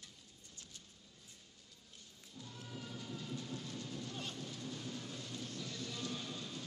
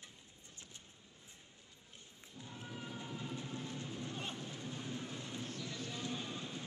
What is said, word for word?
(no speech)